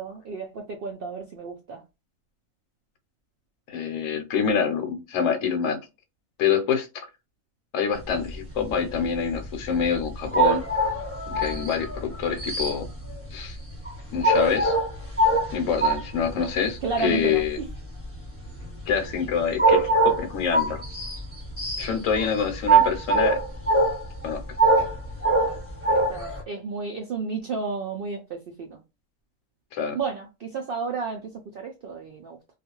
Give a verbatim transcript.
y después te cuento a ver si me gusta. Eh, el primer álbum se llama Illmatic, pero después hay bastante hip hop, ahí también hay una fusión medio con Japón, que hay varios productores tipo Llaves, no importa, si no los conoces, que, que hacen que, que el hip hop es muy under. Yo todavía no conocí a una persona que conozca. Es, muy, es un nicho muy específico. Claro. Bueno, quizás ahora empiezo a escuchar esto y me gusta.